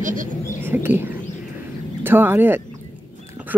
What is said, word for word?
새끼. 저 아래